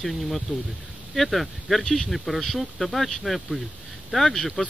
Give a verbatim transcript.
нематоды. Это горчичный порошок, табачная пыль. Также, поскольку